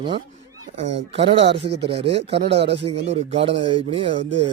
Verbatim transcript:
Canada அரசுக்கு தராரு. Canada அரசு இங்கே வந்து ஒரு கார்டனை இது பண்ணி வந்து